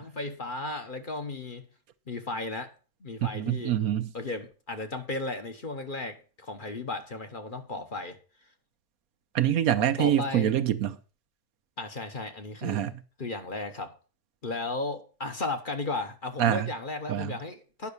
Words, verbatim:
ไฟฟ้าแล้วก็มีมีไฟนะมีไฟที่โอเคอาจจะจำเป็นแหละในช่วงแรกๆของภัยพิบัติใช่ไหมเราก็ต้องก่อไฟอันนี้คืออย่างแรกที่คุณจะเลือกหยิบเนาะอ่าใช่ใช่อันนี้คือคืออย่างแรกครับแล้วอ่ะสลับกันดีกว่าอ่ะผมเลือกอย่างแรกแล้วผมอยากให้ถ้า